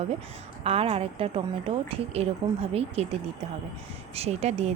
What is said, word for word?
হবে আর আরেকটা টমেটো ঠিক এরকমভাবেই কেটে দিতে হবে, সেইটা দিয়ে